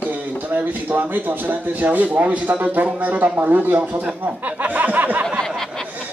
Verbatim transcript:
Que usted me visitó a mí, entonces la gente decía, oye, ¿cómo visitar al doctor un negro tan maluco y a nosotros no?